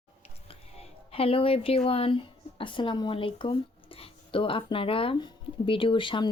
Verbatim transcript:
Hello everyone, আসসালামু আলাইকুম। তো আপনারা ভিডিওর সামনে